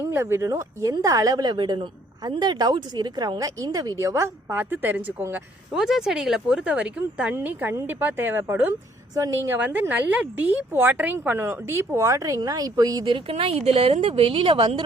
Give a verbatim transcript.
டைம்ல விடணும், எந்த அளவுல விடணும், அந்த டவுட்ஸ் இருக்கிறவங்க இந்த வீடியோவை பார்த்து தெரிஞ்சுக்கோங்க. ரோஜா செடிகளை பொறுத்த வரைக்கும் தண்ணி கண்டிப்பாக தேவைப்படும். ஸோ நீங்கள் வந்து நல்லா டீப் வாட்டரிங் பண்ணணும். டீப் வாட்டரிங்னா இப்போ இது இருக்குன்னா இதுலேருந்து வெளியில் வந்துடும்.